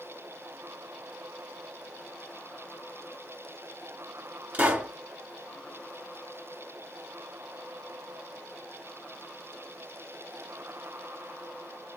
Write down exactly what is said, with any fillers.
(no speech)